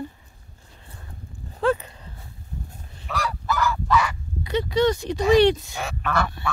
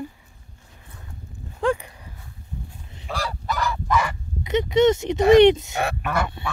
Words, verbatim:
Look. Good goose, eat the weeds.